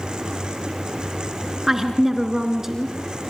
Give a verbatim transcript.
I have never wronged you.